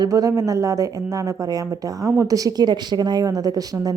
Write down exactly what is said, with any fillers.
അത്ഭുതം എന്നല്ലാതെ എന്താണ് പറയാൻ പറ്റുക. ആ മുത്തശ്ശിക്ക് രക്ഷകനായി വന്നത് കൃഷ്ണൻ തന്നെ.